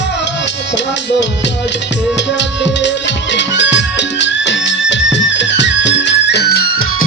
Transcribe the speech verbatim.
ভালোবাসতে জানে